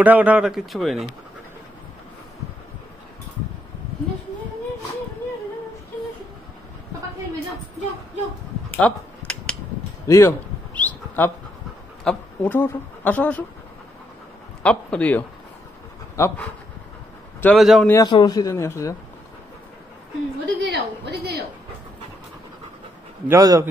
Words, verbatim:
उठा उठा उठा किच्छु করিনি अप रियो अप अप उठो उठो आसो आसो अप रियो अप चलो जाओ नहीं आसो रस्सीटा नहीं आसो जाओ जाओ जाओ